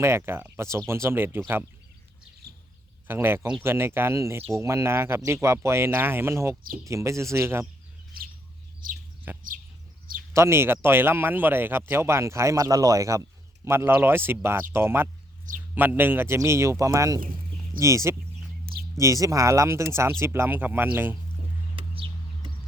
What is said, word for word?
แรกก็ประสบผลสำเร็จอยู่ครับครั้งแรกของเพื่อนในการปลูกมันนาครับดีกว่าปล่อยนาให้มันหกถิ่มไปซื้อๆครับตอนนี้ก็ต่อยล้ำมันบ่ได้ครับแถวบ้านขายมัดละร้อยครับมัดละร้อยสิบบาทต่อมัดมัดหนึ่งก็จะมีอยู่ประมาณยี่สิบยี่สิบหาลำถึงสามสิบลำครับมันหนึ่ง